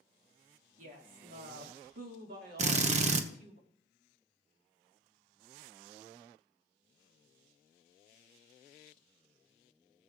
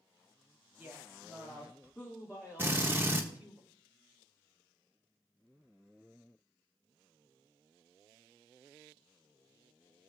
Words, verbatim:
Yes, uh, boo by all.